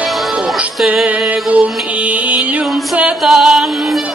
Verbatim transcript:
Ostegun iluntzetan